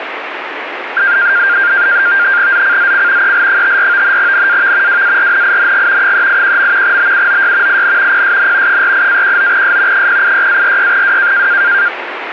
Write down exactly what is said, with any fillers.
(no speech)